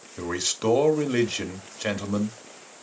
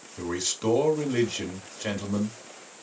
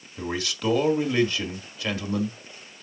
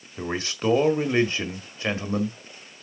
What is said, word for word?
Restore religion, gentlemen.